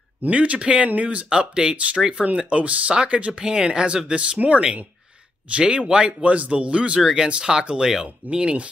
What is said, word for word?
New Japan news update straight from Osaka, Japan as of this morning. Jay White was the loser against Hikuleo, meaning